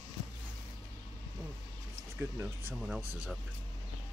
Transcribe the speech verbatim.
Well, it's good to know someone else is up.